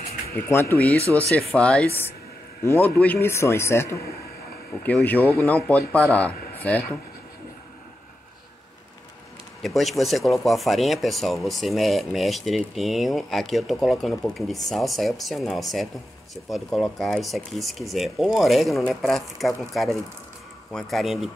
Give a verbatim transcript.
Enquanto isso, você faz uma ou duas missões, certo? Porque o jogo não pode parar, certo? Depois que você colocou a farinha, pessoal, você me mexe direitinho. Aqui eu tô colocando um pouquinho de salsa, é opcional, certo? Você pode colocar isso aqui se quiser. Ou orégano, né? Pra ficar com cara de, uma carinha de